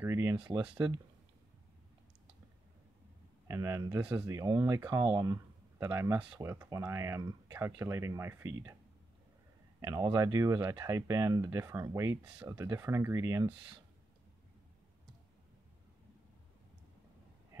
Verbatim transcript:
ingredients listed. And then this is the only column that I mess with when I am calculating my feed. And all I do is I type in the different weights of the different ingredients,